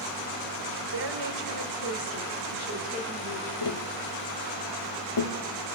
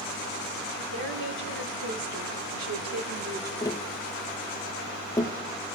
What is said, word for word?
Their nature and poison should take root.